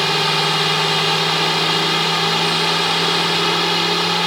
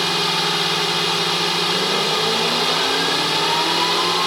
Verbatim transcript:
(no speech)